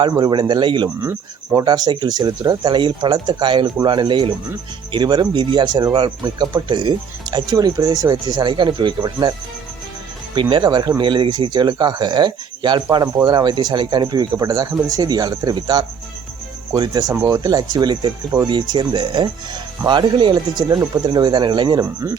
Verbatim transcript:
கால் முறிவடைந்த நிலையிலும் motor cycle செலுத்துனர் தலையில் பலத்த காயங்களுக்குள்ளான நிலையிலும் இருவரும் வீதியால் சென்றவர்களால் மீட்கப்பட்டு அச்சுவலி பிரதேச வைத்தியசாலைக்கு அனுப்பி வைக்கப்பட்டனர். பின்னர் அவர்கள் மேலதிக சிகிச்சைகளுக்காக யாழ்ப்பாணம் போதனா வைத்தியசாலைக்கு அனுப்பி வைக்கப்பட்டதாக எமது செய்தியாளர் தெரிவித்தார். குறித்த சம்பவத்தில் அச்சுவலி தெற்கு பகுதியைச் சேர்ந்த மாடுகளை அழைத்துச் சென்ற முப்பத்தி ரெண்டு வயதான இளைஞனும்